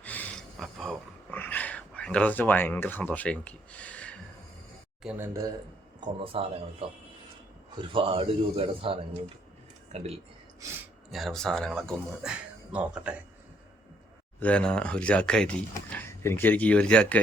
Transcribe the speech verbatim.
അപ്പോൾ ഭയങ്കര വെച്ചാൽ ഭയങ്കര സന്തോഷം എനിക്ക്. ഒക്കെയാണ് എൻ്റെ കൊന്ന സാധനങ്ങൾ കേട്ടോ. ഒരുപാട് രൂപയുടെ സാധനങ്ങൾ കണ്ടില്ലേ. ഞാനിപ്പോൾ സാധനങ്ങളൊക്കെ ഒന്ന് നോക്കട്ടെ. ഇതന്നെ ഒരു ചാക്ക അരി. എനിക്കായിരിക്കും ഈ ഒരു ചാക്ക